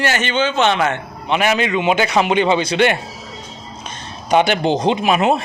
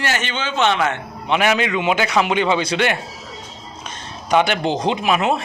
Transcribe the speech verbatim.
আহিবই পৰা নাই মানে আমি ৰুমতে খাম বুলি ভাবিছোঁ দেই তাতে বহুত মানুহ